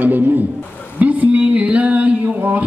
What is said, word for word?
Bismillahirrahmanirrahim.